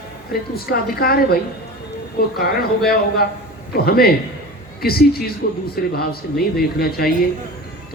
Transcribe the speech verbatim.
अरे तो उसका अधिकार है भाई, कोई कारण हो गया होगा। तो हमें किसी चीज़ को दूसरे भाव से नहीं देखना चाहिए।